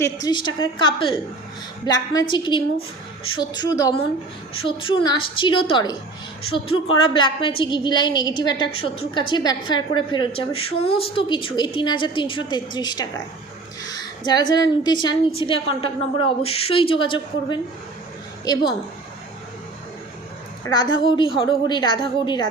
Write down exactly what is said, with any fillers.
তেত্রিশ টাকায় কাপল, black magic remove, শত্রু দমন, শত্রু নাশ চিরতরে, শত্রু করা black magic evil eye negative attack শত্রুর কাছে ব্যাকফায়ার করে ফেরত যাবে, সমস্ত কিছু এই তিন হাজার তিনশো তেত্রিশ টাকায়। যারা যারা নিতে চান নিচে দেওয়া কন্ট্যাক্ট নম্বরে অবশ্যই যোগাযোগ করবেন এবং রাধাগৌরী হরহরি রাধাগৌরী